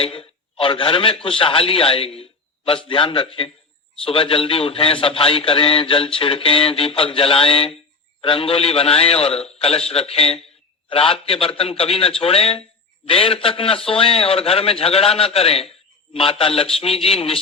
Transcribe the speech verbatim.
और घर में खुशहाली आएगी। बस ध्यान रखें, सुबह जल्दी उठें, सफाई करें, जल छिड़कें, दीपक जलाएं, रंगोली बनाएं और कलश रखें। रात के बर्तन कभी न छोड़ें, देर तक न सोएं और घर में झगड़ा न करें। माता लक्ष्मी जी